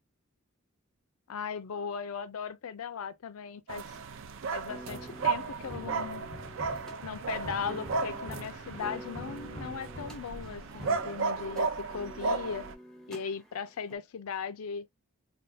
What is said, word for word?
Ai, boa, eu adoro pedalar também. Faz, faz bastante tempo que eu não pedalo, porque aqui na minha cidade não, não é tão bom assim, em termos de ciclovia. E aí, para sair da cidade,